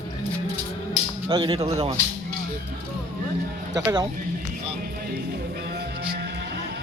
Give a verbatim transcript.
lagi di tolong jangan. Cakap jangan.